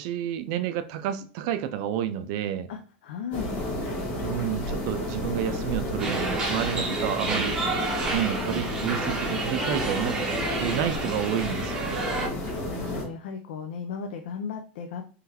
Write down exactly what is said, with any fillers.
し年齢がたかす高い方が多いのであ、はい。うん、ちょっと自分が休みを取るように、周りの方はあまり、うん、取り入れすぎ振り返って思ってない人が多いんですよね。なるほど、やはりこうね、今まで頑張ってが